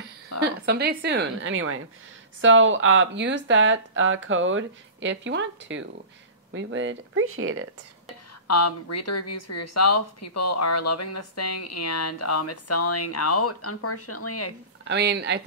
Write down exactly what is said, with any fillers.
Wow. Someday soon. Anyway, so uh, use that uh, code if you want to. We would appreciate it. Um, read the reviews for yourself. People are loving this thing, and um, it's selling out, unfortunately. I, I mean, I